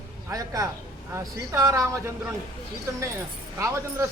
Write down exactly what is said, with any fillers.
ఆ యొక్క సీతారామచంద్రుని సీతని రామచంద్ర